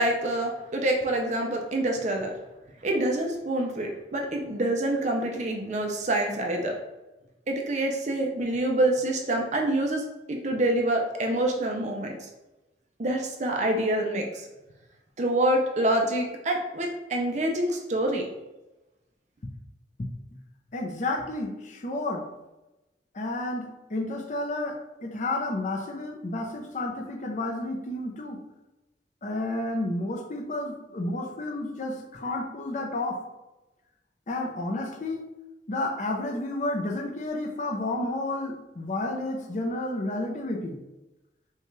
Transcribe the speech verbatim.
Like uh, you take for example Interstellar. It doesn't spoon feed, but it doesn't completely ignore science either. It creates a believable system and uses it to deliver emotional moments. That's the ideal mix. Throughout logic and with engaging story. Exactly, sure. And Interstellar, it had a massive, massive scientific advisory team too. And most people, most films just can't pull that off. And honestly, the average viewer doesn't care if a wormhole violates general relativity.